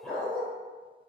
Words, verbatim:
(no speech)